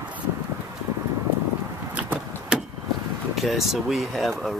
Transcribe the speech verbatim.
Okay, so we have a